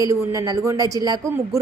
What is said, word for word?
ఉన్న నల్గొండ జిల్లాకు ముగ్గురు